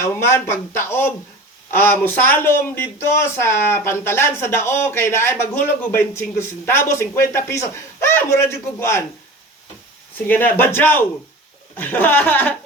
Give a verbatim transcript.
man pagtaob uh, musalom dito sa pantalan sa dao kay naay maghulog og twenty-five centavos, fifty pesos. Ah, mura jud ko kuan. Sige na, badyaw.